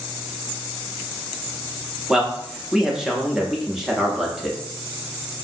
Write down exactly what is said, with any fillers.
Well, we have shown that we can shed our blood too.